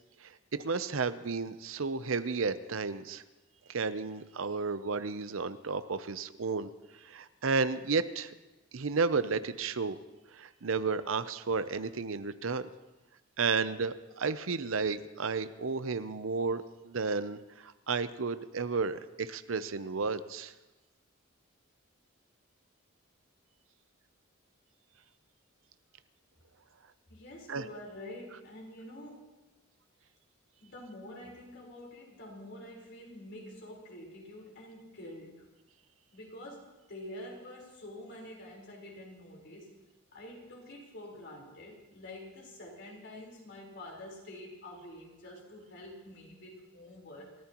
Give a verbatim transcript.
It must have been so heavy at times, carrying our worries on top of his own, and yet he never let it show, never asked for anything in return. And I feel like I owe him more than I could ever express in words. Yes, you are right. And you know, the more I think about it, the more I feel mix of gratitude and guilt. Because there were so many times I didn't notice. I took it for granted. Like the second times my father stayed awake just to help me with homework